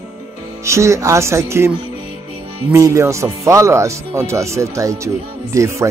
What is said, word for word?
She has secured millions of followers onto her self-titled Day Friend.